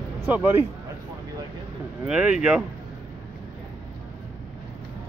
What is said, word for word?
What's up, buddy? I just want to be like him. There you go.